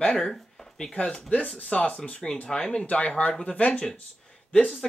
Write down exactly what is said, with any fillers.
better because this saw some screen time in Die Hard with a Vengeance. This is the